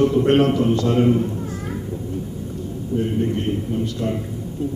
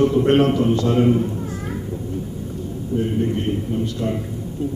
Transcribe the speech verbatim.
ਸਭ ਤੋਂ ਪਹਿਲਾਂ ਤੁਹਾਨੂੰ ਸਾਰਿਆਂ ਨੂੰ ਮੇਰੀ ਨਿੱਘੀ ਨਮਸਕਾਰ।